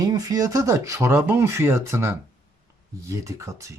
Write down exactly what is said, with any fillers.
Fiyatı da çorabın fiyatının yedi katı.